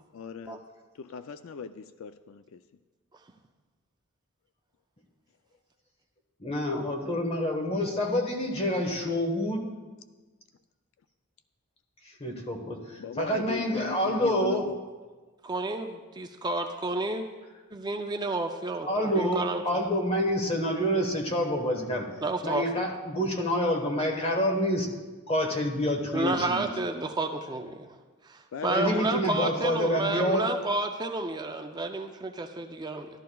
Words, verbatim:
آره، تو قفس نباید دیسکارد کنه کسی. نه آرتور مقبول. مصطفی دیدی چقدر شو بود؟ کتاب بود. فقط من این آلدو کنین دیسکارد کنین وین وین مافیا. آلدو آلدو من این سناریو رو سه چهار با بازی کردم. من گوش کن های آلدو، من قرار نیست قاتل بیاد توی نه هر دخواه میتونه معمولا قاتل رو معمولا قاتل رو میارن ولی میتونه کسای دیگر هم بیارن.